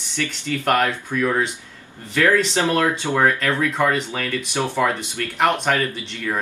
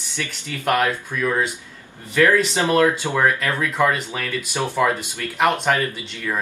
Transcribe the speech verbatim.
sixty-five pre-orders. Very similar to where every card has landed so far this week outside of the Jeter